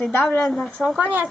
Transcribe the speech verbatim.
Dobrze, na sam koniec.